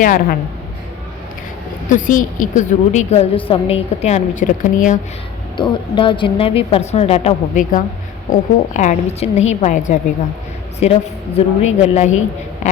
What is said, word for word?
ਤਿਆਰ ਹਨ। ਤੁਸੀਂ ਇੱਕ ਜ਼ਰੂਰੀ ਗੱਲ ਜੋ ਸਾਹਮਣੇ ਇੱਕ ਧਿਆਨ ਵਿੱਚ ਰੱਖਣੀ ਆ, ਤੁਹਾਡਾ ਜਿੰਨਾ ਵੀ ਪਰਸਨਲ ਡਾਟਾ ਹੋਵੇਗਾ ਉਹ ਐਡ ਵਿੱਚ ਨਹੀਂ ਪਾਇਆ ਜਾਵੇਗਾ। ਸਿਰਫ ਜ਼ਰੂਰੀ ਗੱਲਾਂ ਹੀ